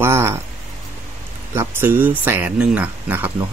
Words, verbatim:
ว่ารับซื้อแสนหนึ่งนะนะครับเนาะ